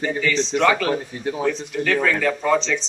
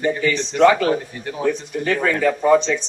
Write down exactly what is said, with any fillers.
that they struggle with delivering their projects